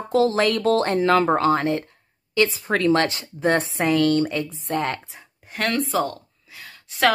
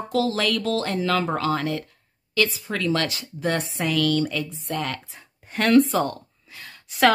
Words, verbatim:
label and number on it, it's pretty much the same exact pencil. So